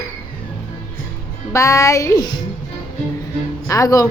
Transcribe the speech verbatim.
Bye. ఆగో